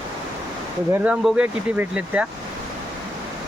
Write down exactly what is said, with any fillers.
तर घर जाऊन बघूया किती भेटलेत त्या.